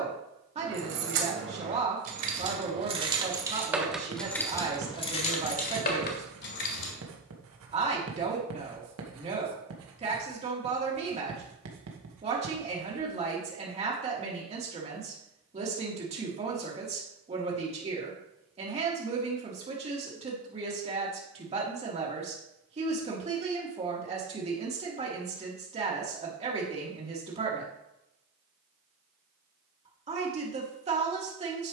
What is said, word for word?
I didn't do that to show off. Barbara Ward was quite confident that she has the eyes of the nearby spectators. I don't know. No. Taxes don't bother me much. Watching a hundred lights and half that many instruments, listening to two phone circuits, one with each ear, and hands moving from switches to rheostats to buttons and levers, he was completely informed as to the instant-by-instant status of everything in his department. I did the foulest things